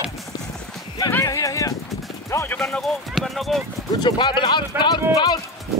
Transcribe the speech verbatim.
Here, here, here, here. No, you cannot go. You cannot go. Good job, بالعرض بالعرض بالعرض.